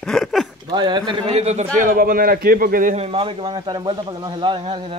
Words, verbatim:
Vaya, este ripellito torcido lo voy a poner aquí porque dice mi mami que van a estar envueltas para que no se laven.